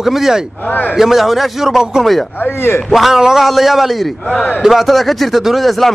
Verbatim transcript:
kamid yahay iyo madaxweynaha Yurub ku kulmaya waxaana looga hadlayaa baa la yiri dhibaatada ka jirta dunida islaamka